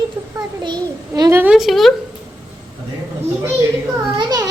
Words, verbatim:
എന്താ ശിവ